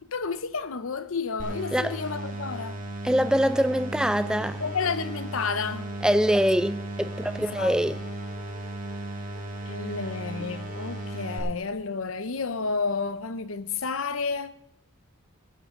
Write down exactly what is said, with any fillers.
Poi come si chiama? Oddio, io l'ho sempre La- chiamata Aurora. è la bella addormentata. La bella addormentata. È lei, è proprio Esatto. lei. È lei. Ok, allora io fammi pensare.